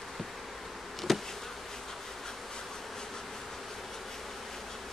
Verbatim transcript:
(no speech)